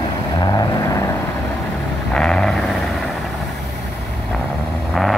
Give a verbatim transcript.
(no speech)